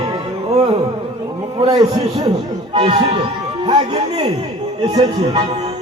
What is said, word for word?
ও মোরা এসেছো এসেছো হ্যাঁ গিন্নি এসেছি